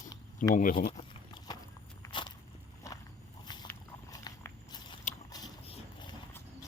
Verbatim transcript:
งงเลยผม